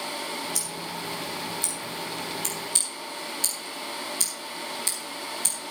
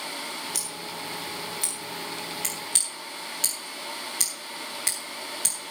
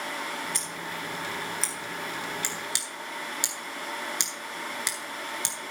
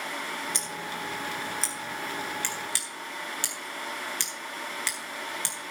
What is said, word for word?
(no speech)